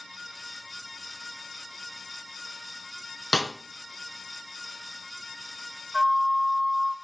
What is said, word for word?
(no speech)